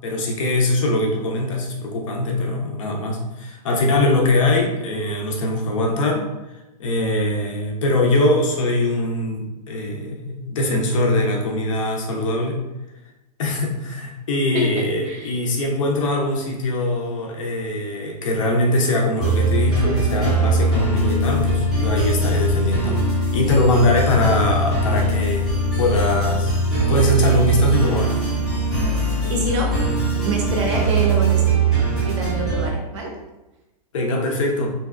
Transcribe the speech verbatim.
Pero sí que es eso lo que tú comentas, es preocupante, pero nada más. Al final es lo que hay, eh, nos tenemos que aguantar, eh, pero yo soy un eh, defensor de la comida saludable. Y, y si encuentro algún sitio eh, que realmente sea como lo que te he dicho, que sea más económico y tal, pues yo ahí estaré defendiendo. Y te lo mandaré para, para que puedas, puedes echarle un vistazo y probarlo. Y si no, me esperaré a que lo mandes tú y también lo probaré, ¿vale? Venga, perfecto.